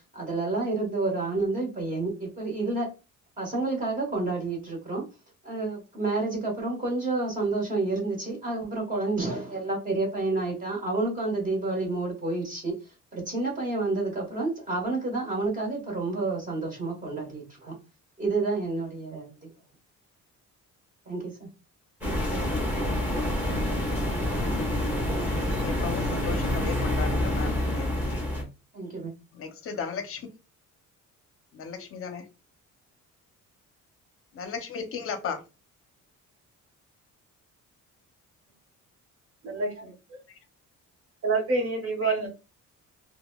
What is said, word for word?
அதிலெல்லாம் இருந்த ஒரு ஆனந்தம் இப்போ எங் இப்போ இல்லை. பசங்களுக்காக கொண்டாடிட்டு இருக்கிறோம். மேரேஜுக்கு அப்புறம் கொஞ்சம் சந்தோஷம் இருந்துச்சு. அதுக்கப்புறம் குழந்தை எல்லாம் பெரிய பையன் ஆயிட்டான். அவனுக்கும் அந்த தீபாவளி மோடு போயிடுச்சு. அப்புறம் சின்ன பையன் வந்ததுக்கப்புறம் அவனுக்கு தான் அவனுக்காக இப்போ ரொம்ப சந்தோஷமாக கொண்டாடிட்டு இருக்கோம். இதுதான் என்னுடைய Deepavali. Thank you sir. Thank you ma'am. Next Dhanalakshmi. Dhanalakshmi தானே? தனலட்சுமி இருக்கீங்களாப்பா? தனலட்சுமி எல்லாருக்கும் இனிய தீபாவளி.